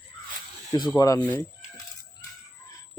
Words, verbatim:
কিছু করার নেই।